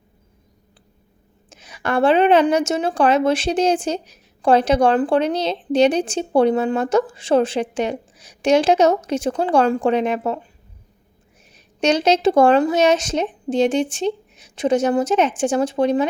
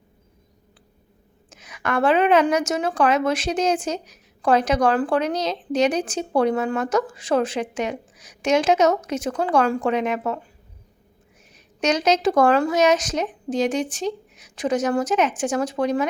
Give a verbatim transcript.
আবারও রান্নার জন্য কড়াই বসিয়ে দিয়েছি। কড়াইটা গরম করে নিয়ে দিয়ে দিচ্ছি পরিমাণ মতো সরষের তেল। তেলটাকেও কিছুক্ষণ গরম করে নেব। তেলটা একটু গরম হয়ে আসলে দিয়ে দিচ্ছি ছোটো চামচের এক চা চামচ পরিমাণে